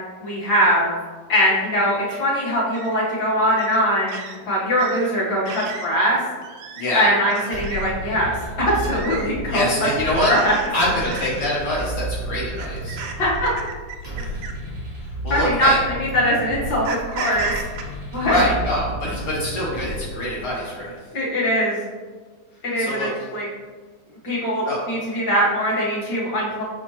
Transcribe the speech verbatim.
we have. And, you know, it's funny how people like to go on and on about, you're a loser, go touch grass. Yeah. And I'm sitting there like, yes, absolutely. Go yes, touch you know what? Grass. I'm going to take that advice. That's great advice. Well, I mean, not going to mean that as an insult, of course. But right, no, but it's, but it's still good. It's great advice, right? It, it is. It is. So, and it's like, people oh. need to do that more. They need to unplug.